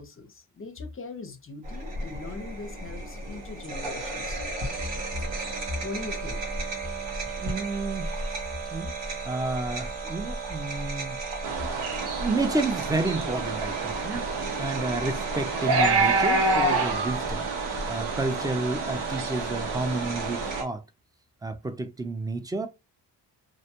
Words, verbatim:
Nature care is duty, and learning this helps future generations. What do you think? Mm, uh, you know, mm, nature is very important, I think, yeah? And uh, respecting nature shows wisdom. Uh, culture uh, teaches uh, harmony with art. Uh, protecting nature